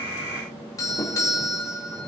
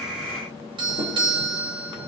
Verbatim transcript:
(no speech)